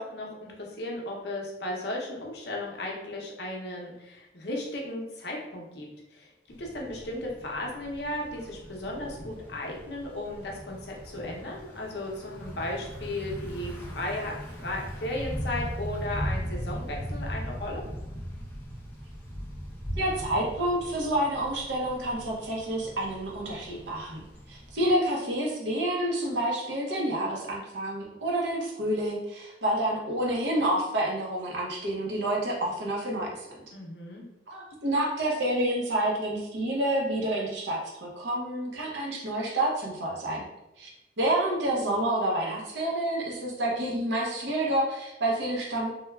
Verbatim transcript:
auch noch interessieren, ob es bei solchen Umstellungen eigentlich einen richtigen Zeitpunkt gibt. Gibt es denn bestimmte Phasen im Jahr, die sich besonders gut eignen, um das Konzept zu ändern? Also zum Beispiel die Freie Fre Ferienzeit oder ein Saisonwechsel eine Rolle? Der Zeitpunkt für so eine Umstellung kann tatsächlich einen Unterschied machen. Viele Cafés wählen zum Beispiel den Jahresanfang oder den Frühling, weil dann ohnehin oft Veränderungen anstehen und die Leute offener für Neues sind. Mhm. Nach der Ferienzeit, wenn viele wieder in die Stadt zurückkommen, kann ein Neustart sinnvoll sein. Während der Sommer- oder Weihnachtsferien ist es dagegen meist schwieriger, weil viele Stamm